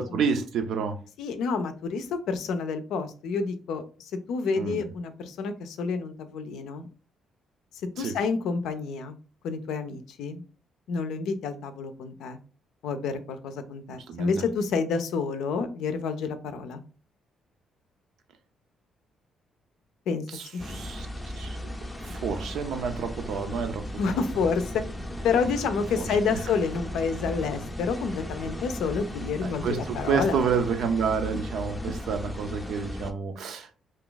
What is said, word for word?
Turisti però. Sì, no, ma turista o persona del posto. Io dico, se tu vedi Mh. una persona che è sola in un tavolino, se tu sei Sì. in compagnia con i tuoi amici, non lo inviti al tavolo con te o a bere qualcosa con te. Se invece Giustamente. tu sei da solo, gli rivolgi la parola. Pensaci. Forse non è troppo to non è troppo facile. Forse, però diciamo che sei da Forse. solo in un paese all'estero, completamente solo, tu gli Eh, rivolgi la questo questo parola. dovrebbe cambiare, diciamo, questa è una cosa che diciamo